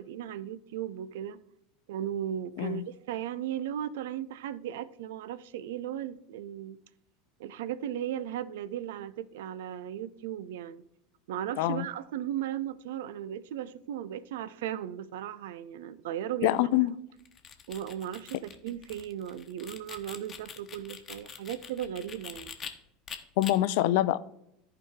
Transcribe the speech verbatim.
بادئين على اليوتيوب وكده، كانوا كانوا امم لسه يعني اللي هو طالعين تحدي اكل ما اعرفش ايه اللي هو ال- ال- الحاجات اللي هي الهبلة دي اللي على تك... على يوتيوب يعني. ما اعرفش بقى اه اصلا هم لما اتشهروا انا ما بقتش بشوفهم، ما بقتش عارفاهم بصراحة يعني، انا اتغيروا لا جدا. هم و- وما اعرفش ساكنين فين، وبيقولوا ان هم بيقعدوا يسافروا كل شوية، حاجات كده غريبة يعني. هم ما شاء الله بقى